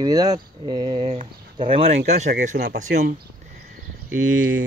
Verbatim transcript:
actividad eh, de remar en kayak, que es una pasión, y